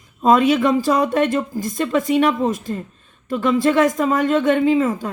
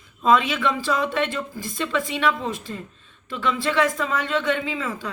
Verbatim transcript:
और ये गमछा होता है जो जिससे पसीना पोंछते हैं, तो गमछे का इस्तेमाल जो है गर्मी में होता है।